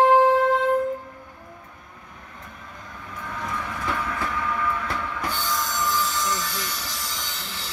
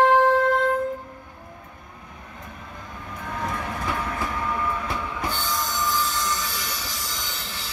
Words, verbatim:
(no speech)